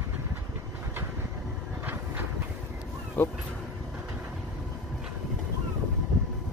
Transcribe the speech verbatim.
Hop.